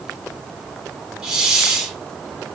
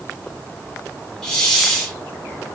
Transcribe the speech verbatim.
Shh.